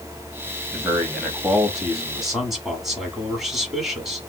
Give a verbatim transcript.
The very inequalities of the sunspot cycle are suspicious.